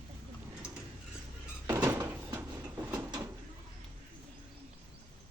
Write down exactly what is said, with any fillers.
(no speech)